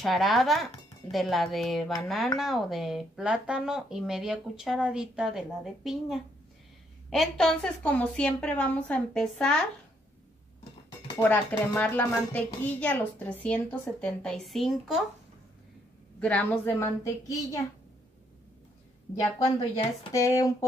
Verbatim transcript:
cucharada de la de banana o de plátano y media cucharadita de la de piña. Entonces, como siempre, vamos a empezar por acremar la mantequilla, los trescientos setenta y cinco gramos de mantequilla. Ya cuando ya esté un poco